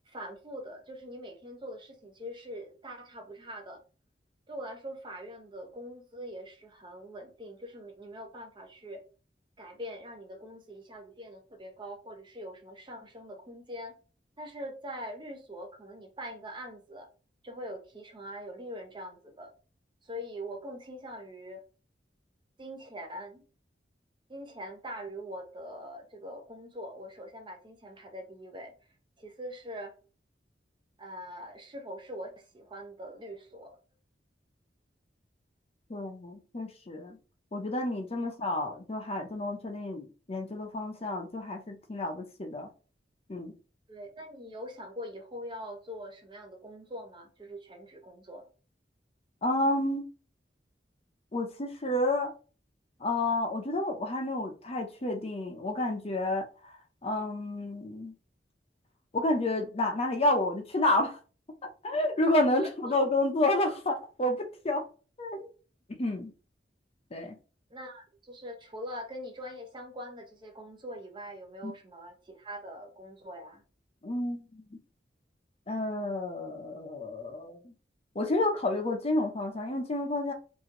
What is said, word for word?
反复的，就是你每天做的事情其实是大差不差的。对我来说，法院的工资也是很稳定，就是你你没有办法去改变，让你的工资一下子变得特别高，或者是有什么上升的空间。但是在律所，可能你办一个案子就会有提成啊，有利润这样子的，所以我更倾向于金钱，金钱大于我的这个工作。我首先把金钱排在第一位，其次是呃是否是我喜欢的律所。对，确实，我觉得你这么小就还就能确定研究的方向，就还是挺了不起的。嗯。对，那你有想过以后要做什么样的工作吗？就是全职工作。嗯，我其实，呃，我觉得我还没有太确定，我感觉，嗯，我感觉哪哪里要我我就去哪吧。如果能找到工作的话，我不挑。嗯，对。那就是除了跟你专业相关的这些工作以外，有没有什么其他的工作呀？嗯，呃，我其实有考虑过金融方向，因为金融方向